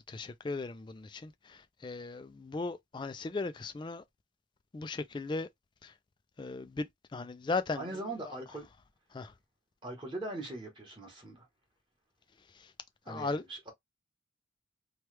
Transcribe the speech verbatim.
Teşekkür ederim bunun için. Ee, bu hani sigara kısmını bu şekilde e, bir hani zaten Aynı zamanda alkol Heh, alkolde de aynı şeyi yapıyorsun aslında. Hani al-